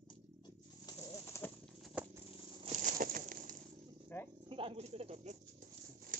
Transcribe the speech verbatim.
Đấy, chúng ta ăn cái cái